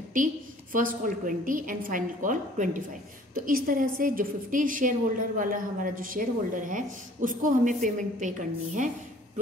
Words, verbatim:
Thirty, first call twenty and final call twenty five. तो इस तरह से जो फिफ्टी शेयर होल्डर वाला हमारा जो शेयर होल्डर है उसको हमें पेमेंट पे करनी है